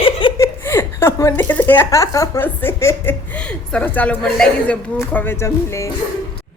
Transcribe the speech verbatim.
મને ચાલો મને લાગી છે ભૂખ, હવે જમી લે.